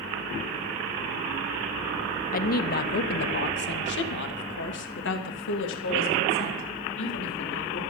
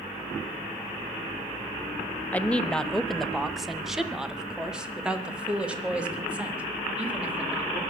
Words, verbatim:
I need not open the box, and should not, of course, without the foolish boy's consent, even if